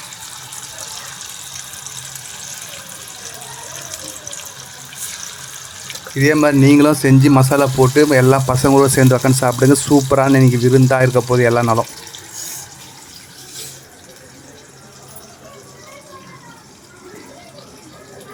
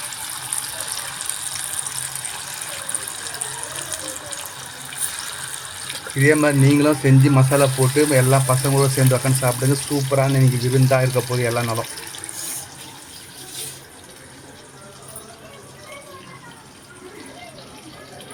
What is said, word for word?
இதே மாதிரி நீங்களும் செஞ்சு மசாலா போட்டு எல்லா பசங்களும் சேர்ந்து உட்காந்து சாப்பிடுங்க. சூப்பரான இன்றைக்கி விருந்தாக இருக்க போது எல்லா நாளும்.